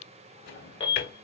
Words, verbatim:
(no speech)